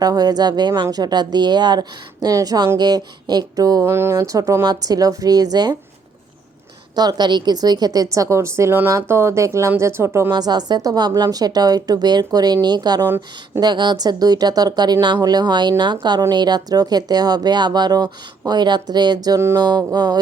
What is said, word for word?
হয়ে যাবে মাংসটা দিয়ে। আর সঙ্গে একটু ছোটো মাছ ছিল ফ্রিজে, তরকারি কিছুই খেতে ইচ্ছা করছিল না, তো দেখলাম যে ছোট মাছ আছে, তো ভাবলাম সেটাও একটু বের করে নিই, কারণ দেখা যাচ্ছে দুইটা তরকারি না হলে হয় না, কারণ এই রাত্রেও খেতে হবে, আবারও ওই রাত্রের জন্য